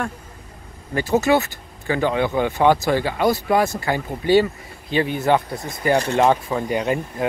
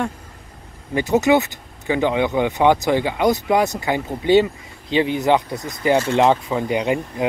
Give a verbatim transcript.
mit Druckluft. Könnt ihr eure Fahrzeuge ausblasen, kein Problem. Hier, wie gesagt, das ist der Belag von der Renn, äh,